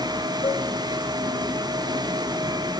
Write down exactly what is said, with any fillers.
(no speech)